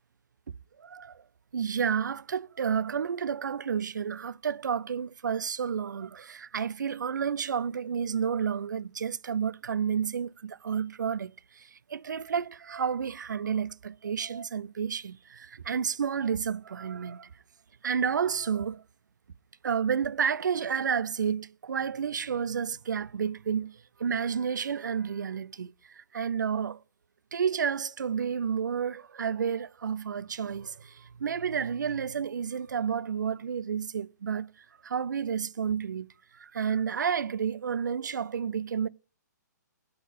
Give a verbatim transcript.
Yeah, after uh, coming to the conclusion, after talking for so long, I feel online shopping is no longer just about convincing the all product. It reflects how we handle expectations and patience and small disappointment. And also, uh, when the package arrives, it quietly shows us gap between imagination and reality, and uh, teach us to be more aware of our choice. Maybe the real lesson isn't about what we receive, but how we respond to it. And I agree, online shopping became